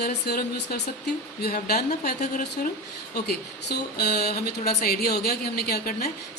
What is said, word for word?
Pythagoras theorem use कर सकती हूँ। यू हैव डन ना पाइथागोरस थ्योरम। ओके, सो हमें थोड़ा सा आइडिया हो गया कि हमने क्या करना है।